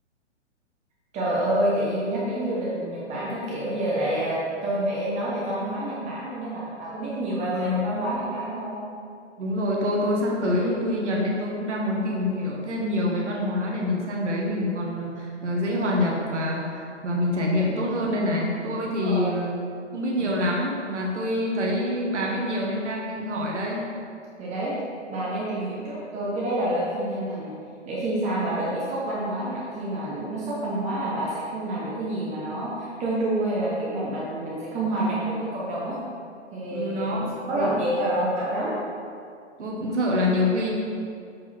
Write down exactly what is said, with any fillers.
Trời ơi, tự nhiên nhắc đến du lịch Nhật Bản các kiểu giờ lại à, tôi phải nói về văn hóa Nhật Bản luôn đấy bà. Bà có biết nhiều về về văn hóa Nhật Bản không? Đúng rồi, tôi tôi sắp tới tôi đi Nhật nên tôi cũng đang muốn tìm hiểu thêm nhiều về văn hóa để mình sang đấy mình còn ờ, dễ hòa nhập và và mình trải nghiệm tốt hơn đây này. Tôi thì Ờ, ờ, không biết nhiều lắm mà tôi thấy bà biết nhiều nên đang định hỏi đây. thì đấy, bà nên tìm hiểu trước. Tôi cái đấy là lời khuyên chân thành. Để khi sau bà đỡ bị sốc văn hóa nữa. Khi mà nó sốc văn hóa là bà sẽ không làm được cái gì mà nó trơn tru hay là kiểu là mình mình sẽ không hòa nhập được với cộng đồng á. Thì Ừ đó, có điều kiện là bà cẩn lắm. tôi cũng sợ là nhiều khi